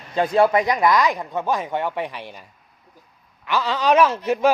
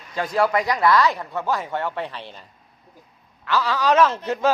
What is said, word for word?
เจ้าสิเอาไปจังได้คันข่อยบ่ให้ข่อยเอาไปให้นะเอาเอาเอาลองคิดเบิ่ง